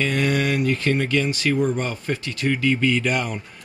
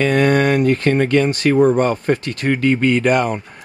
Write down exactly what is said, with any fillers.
And you can again see we're about fifty-two D B down.